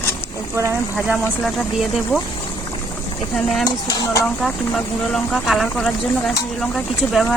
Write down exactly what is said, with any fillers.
এরপর আমি ভাজা মশলাটা দিয়ে দেব। এখানে আমি শুকনো লঙ্কা কিংবা গুঁড়ো লঙ্কা কালার করার জন্য কাশ্মীরি লঙ্কা কিছু ব্যবহার